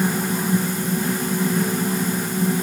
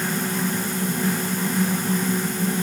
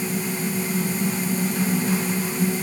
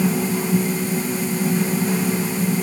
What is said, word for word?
(no speech)